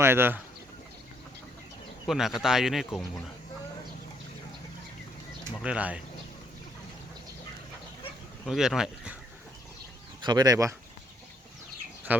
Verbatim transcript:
ไม่ตาพวกหนากระตายอยู่ในกรงพุ่นน่ะบอกได้หลายลงเดือดหน่อยเข้าไปได้ปะครับ